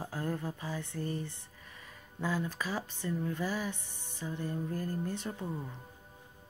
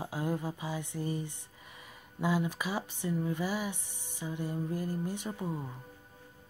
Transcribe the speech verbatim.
over, Pisces. Nine of Cups in reverse, so they're really miserable.